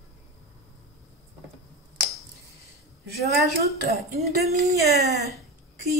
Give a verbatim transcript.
Je rajoute une demi euh, cuillère